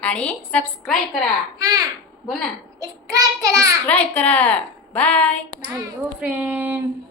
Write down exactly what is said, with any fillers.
आणि सबस्क्राईब करा. हां बोल ना, सबस्क्राईब करा, सबस्क्राईब करा. बाय. Hello friend,